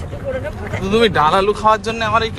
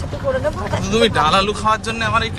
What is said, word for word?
দুটো ওই ডাল আলু খাওয়ার জন্য আমার এই